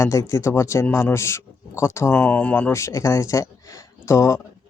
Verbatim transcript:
দেখতে তো পাচ্ছেন মানুষ কত মানুষ এখানে এসেছে। তো